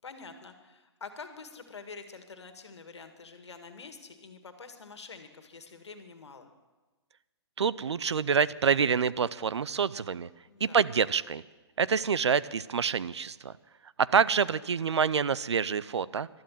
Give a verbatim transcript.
Понятно. А как быстро проверить альтернативные варианты жилья на месте и не попасть на мошенников, если времени мало? Тут лучше выбирать проверенные платформы с отзывами и Да. поддержкой. Это снижает риск мошенничества. А также обрати внимание на свежие фото